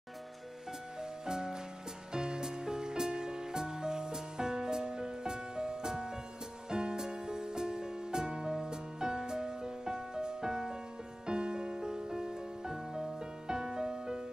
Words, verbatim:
(no speech)